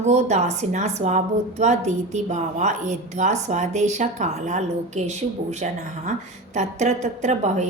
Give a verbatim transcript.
గోదాసిన స్వాభూత్వ దీతి భావ యద్వా స్వదేశ కాల లోకేషు భూషణ తత్ర తత్ర భవే